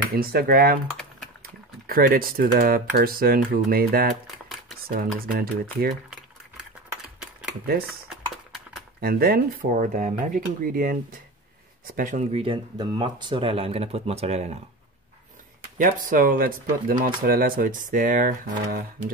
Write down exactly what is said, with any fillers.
Instagram. Credits to the person who made that. So I'm just gonna do it here like this. And then for the magic ingredient, special ingredient, the mozzarella. I'm gonna put mozzarella now. Yep, so let's put the mozzarella so it's there. Uh, I'm just